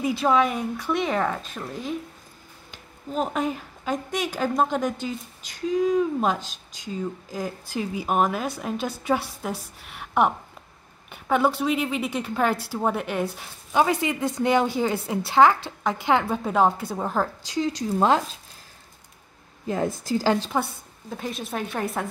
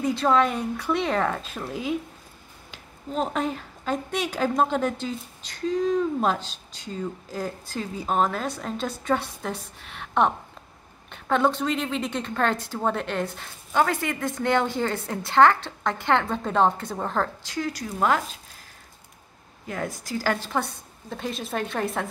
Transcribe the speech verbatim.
Be dry and clear actually. Well, I I think I'm not gonna do too much to it, to be honest, and just dress this up. But it looks really really good compared to what it is. Obviously this nail here is intact. I can't rip it off because it will hurt too too much. Yeah, it's too, and plus the patient's very very sensitive.